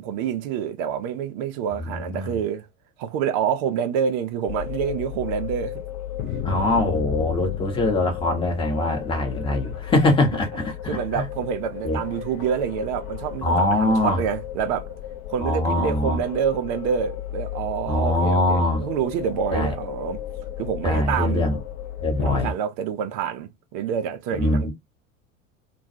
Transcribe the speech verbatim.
ผมได้ยินชื่อแต่ว่าไม่ไม่ไม่ชัวร์ขนาดนั้นแต่คือพอพูดไปเลยอ๋อโฮมแลนเดอร์นี่คือผมอะเรียกอันนี้ว่าโฮมแลนเดอร์อ๋อโอ้รู้รู้ชื่อตัวละครได้แสดงว่าได้อยู่ได้อยู่คือเหมือนแบบผมเห็นแบบตาม YouTube เยอะอะไรเงี้ยแล้วแบบมันชอบมันจับมาทำช็อตเลยไงแล้วแบบคนก็จะพิมพ์เรียกโฮมแลนเดอร์โฮมแลนเดอร์แล้วอ๋อโอเคโอเคเพิ่งรู้ชื่อเดอะบอยอ๋อคือผมไม่ได้ตามเรื่องเดอะบอยหรอกแต่ดูผ่านๆเรื่อยๆจากส่วนใหญ่หนัง